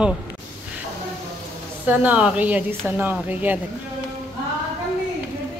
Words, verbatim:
सना आ गई है जी, सना आ गई है देखो।